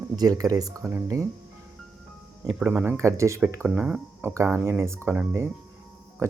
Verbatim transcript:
జీలకర్ర వేసుకోవాలండి. ఇప్పుడు మనం కట్ చేసి పెట్టుకున్న ఒక ఆనియన్ వేసుకోవాలండి. కొంచెం